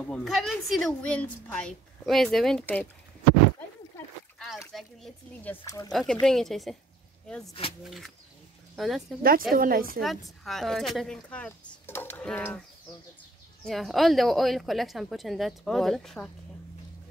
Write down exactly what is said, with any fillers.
Come and see the windpipe. Where is the windpipe? Why don't you cut it out? So I can literally just hold it. Okay, bring it, I say. Here's the windpipe. Oh, that's the, that's the one I said. That's hard. Oh, it has been cut. Yeah. Yeah, all the oil collect and put in that all bowl. The track here.